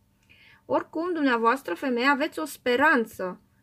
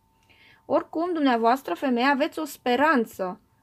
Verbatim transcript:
Oricum, dumneavoastră, femeie, aveți o speranță.